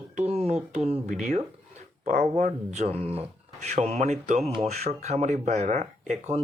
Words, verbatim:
নতুন নতুন ভিডিও পাওয়ার জন্য। সম্মানিত মৎস্য খামারি ভাইরা, এখন